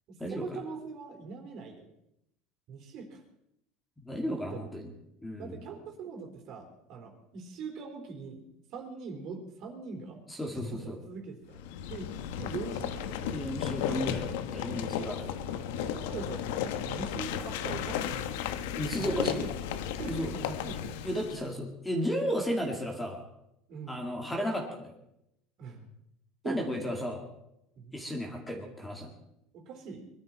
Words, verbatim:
大丈夫かな。その可能性は否めないよ。にしゅうかん。大丈夫かな、本当に。うん、だってキャンパスモードってさ、あの、いっしゅうかんおきにさんにんも、さんにんがそうそうそうそう。続けてた。よんしゅうかんぐらいだったイメージが。いつおかしい。え、だってさ、え、順をセナですらさ、うん、あの、貼れなかったんだよ。なんでこいつはさ、いっしゅうねん貼ってんのって話なの。おかしい。